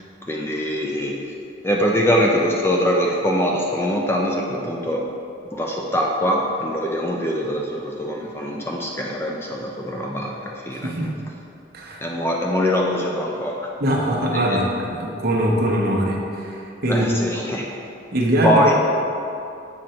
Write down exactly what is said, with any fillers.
quindi è praticamente questo drago di Komodo stava montando, a quel punto va sott'acqua, non lo vediamo più, e adesso questo qua mi fa un jumpscare e mi salta sopra la barca, fine. E, mu e morirò così a Bangkok. No, ah, con, con onore. Quindi, sì. il viaggio... Poi,